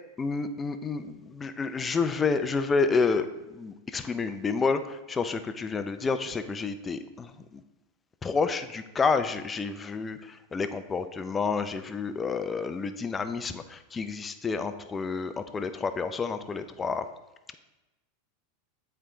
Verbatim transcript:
mm, mm, je vais, je vais euh, exprimer une bémol sur ce que tu viens de dire. Tu sais que j'ai été proche du cas, j'ai j'ai vu les comportements, j'ai vu euh, le dynamisme qui existait entre, entre les trois personnes, entre les trois